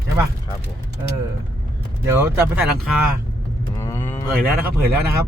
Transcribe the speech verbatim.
ใช่ป่ะครับผมเออเดี๋ยวจะไปใส่หลังคาเผยแล้วนะครับเผยแล้วนะครับ